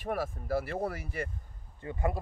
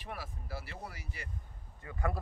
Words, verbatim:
치워놨습니다. 근데 요거는 이제 지금 방금